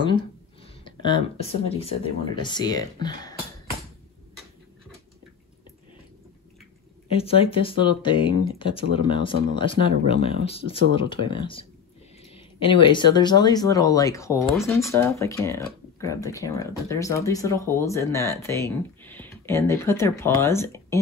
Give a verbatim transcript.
Um, somebody said they wanted to see it. It's like this little thing that's a little mouse on the left. It's not a real mouse. It's a little toy mouse. Anyway, so there's all these little like holes and stuff. I can't grab the camera, but there's all these little holes in that thing. And they put their paws in